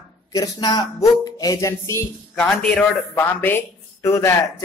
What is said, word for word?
Krishna Book Agency, Gandhi Road, Bombay, to the